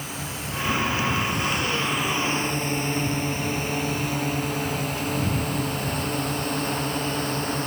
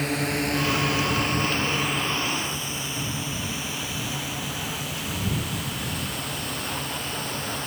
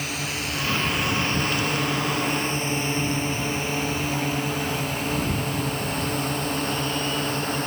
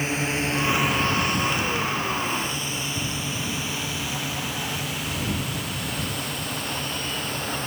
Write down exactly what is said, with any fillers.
(no speech)